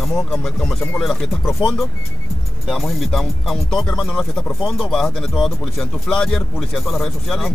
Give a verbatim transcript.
Vamos, como decíamos con las fiestas profundas, te vamos a invitar a un, a un toque, hermano, en una fiesta profundo. Vas a tener toda tu publicidad en tu flyer, publicidad en todas las redes sociales.